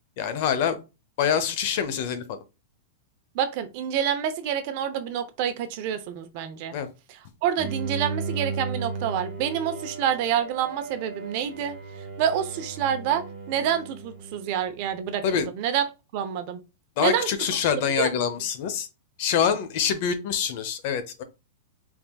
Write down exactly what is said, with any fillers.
Yani hala bayağı suç işlemişsiniz Elif Hanım. Bakın, incelenmesi gereken orada bir noktayı kaçırıyorsunuz bence. Evet. Orada incelenmesi gereken bir nokta var. Benim o suçlarda yargılanma sebebim neydi? Ve o suçlarda neden tutuksuz yar yani Tabii bırakıldım? Neden tutuklanmadım? daha Neden küçük suçlardan tutuklanmadım? yargılanmışsınız. Şu an işi büyütmüşsünüz. Evet.